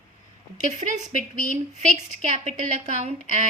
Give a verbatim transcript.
Difference between fixed capital account and